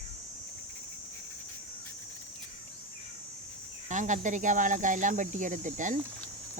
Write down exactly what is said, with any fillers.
நான் கத்திரிக்காய் வாழைக்காய் எல்லாம் வெட்டி எடுத்துட்டேன்.